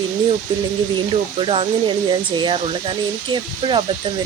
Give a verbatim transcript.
പിന്നെ ഒപ്പില്ലെങ്കിൽ വീണ്ടും ഒപ്പിടും. അങ്ങനെയാണ് ഞാൻ ചെയ്യാറുള്ളത്. കാരണം എനിക്ക് എപ്പോഴും അബദ്ധം വരും.